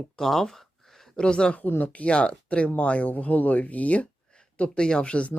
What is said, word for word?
кав. Розрахунок я тримаю в голові, тобто я вже знаю,